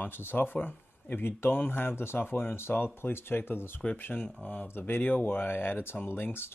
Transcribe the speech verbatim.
launch the software. If you don't have the software installed, please check the description of the video where I added some links